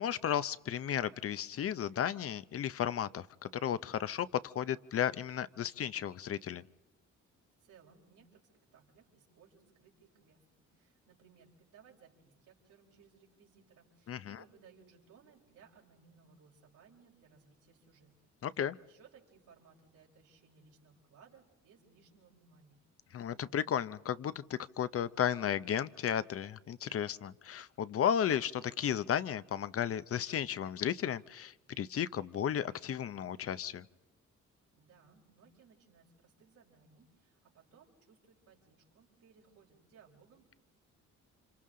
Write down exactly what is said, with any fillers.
Можешь, пожалуйста, примеры привести заданий или форматов, которые вот хорошо подходят для именно застенчивых зрителей? В целом, в некоторых спектаклях используют скрытые квесты. Например, передавать записки актерам через реквизитора Мгм. или выдают жетоны для анонимного голосования для развития сюжета. Окей. Еще такие форматы дают ощущение личного вклада без лишнего внимания. Ну, это прикольно. Как будто ты какой-то тайный агент в театре. Интересно. Вот бывало ли, что такие задания помогали застенчивым зрителям перейти к более активному участию? Да, многие начинают с простых заданий, а потом чувствуют поддержку, переходят к диалогам